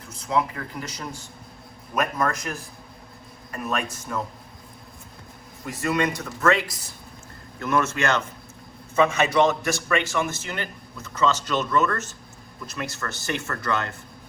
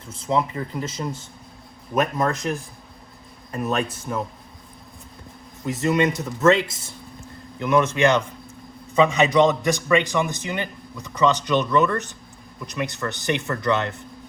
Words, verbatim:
through swampier conditions, wet marshes, and light snow. If we zoom into the brakes, you'll notice we have front hydraulic disc brakes on this unit with cross-drilled rotors, which makes for a safer drive.